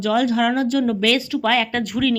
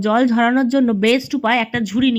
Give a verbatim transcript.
জল ঝরানোর জন্য বেস্ট উপায় একটা ঝুড়ি